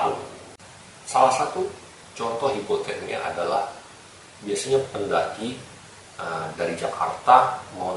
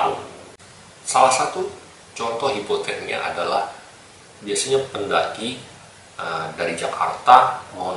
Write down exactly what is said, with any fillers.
Salah satu contoh hipotermia adalah biasanya pendaki uh, dari Jakarta mau